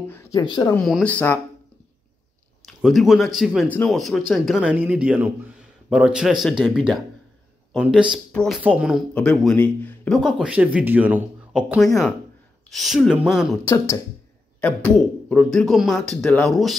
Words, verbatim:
ye shara mo sa odi go na achievement na wosoro chen Ghana ni ni de no but o kire se Davida on this platform no obewoni ebe kwa kwhwe video no okwan a Sulemano Tete Ebo Rodrigo Martin de la Rosa